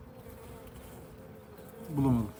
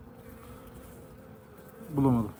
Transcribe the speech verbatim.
Bulamadım.